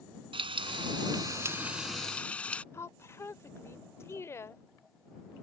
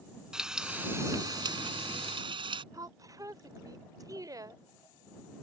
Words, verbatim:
How perfectly, Peter!